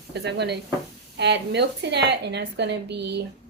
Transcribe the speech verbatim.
because I'm going to add milk to that, and that's going to be